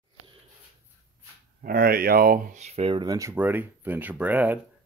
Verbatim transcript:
All right, y'all. It's your favorite Adventure Buddy, Adventure Brad.